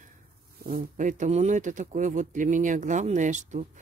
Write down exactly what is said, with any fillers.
Поэтому, ну, это такое вот для меня главное, что